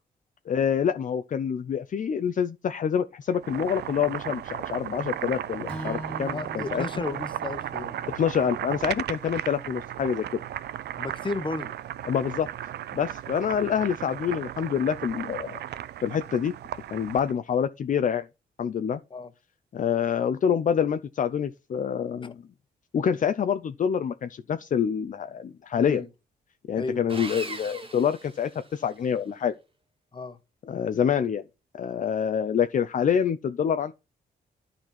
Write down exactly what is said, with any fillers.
آآ لأ، ما هو كان بيبقى في أنت لازم تفتح حسابك حسابك المُغلق اللي هو مثلًا مش مش عارف بعشرة آلاف والّا مش عارف بكام آه، كان ساعتها. اتناشر ونُص ألف يعني. اتناشر ألف أنا ساعتها كان تمن تلاف ونُص حاجة زي كده. ما كتير برضه. ما بالضبط، بس فأنا الأهل ساعدوني الحمد لله في ال في الحتّة دي، كان بعد محاولات كبيرة يعني الحمد لله. آه. آآ قُلت لهم بدل ما أنتم تساعدوني في وكان ساعتها برضه الدولار ما كانش بنفس ال حاليًا، أيوه. يعني أنت أيوه. كان ال ال الدولار كان ساعتها بتسعة جنيه والّا حاجة. آه. آآ زمان يعني، آآ لكن حاليًا أنت الدولار عن